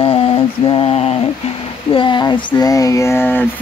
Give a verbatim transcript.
Yes, yes, yes.